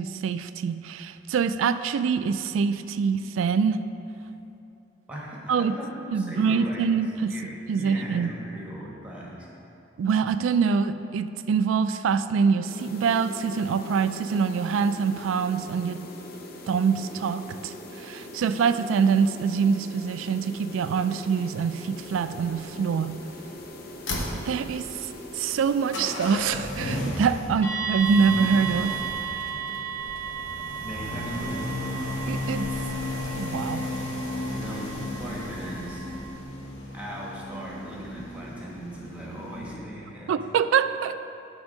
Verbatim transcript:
safety. So it's actually a safety thin. Oh, it's a braiding position. Well, I don't know. It involves fastening your seatbelt, sitting upright, sitting on your hands and palms, and your thumbs tucked. So flight attendants assume this position to keep their arms loose and feet flat on the floor. There is so much stuff that I've never heard of. It's wow. You know, the point is, I'll start looking at flight attendants and like, oh, I see.